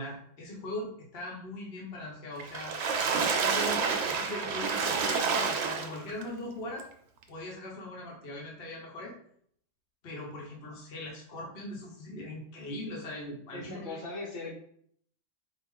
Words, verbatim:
Ese juego estaba muy bien balanceado, o sea, cualquiera de los dos jugara, podía sacarse una buena partida. Obviamente había mejores, pero por ejemplo, no sé, la Scorpion de su fusil era increíble, o sea, al Esa mismo cosa nivel. de ser